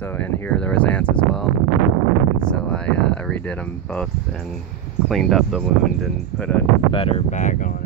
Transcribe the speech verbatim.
So in here there was ants as well, and so I, uh, I redid them both and cleaned up the wound and put a better bag on.